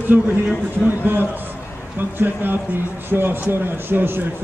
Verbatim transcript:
Over here for twenty bucks. Come check out the Show Off Showdown show shirt.